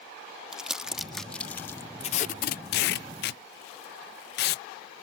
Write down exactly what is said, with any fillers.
(no speech)